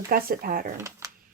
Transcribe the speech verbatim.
gusset pattern.